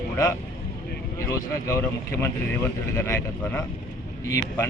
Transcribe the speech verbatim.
కూడా ఈ రోజున గౌరవ ముఖ్యమంత్రి రేవంత్ రెడ్డి గారి నాయకత్వాన ఈ